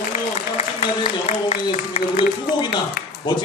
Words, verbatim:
오늘 깜찍나는 영화 공연이었습니다. 무려 두 곡이나 멋진